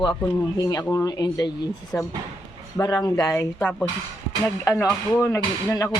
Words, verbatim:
Ako hingi akong indigency sa barangay, tapos nag ano ako nag nun ako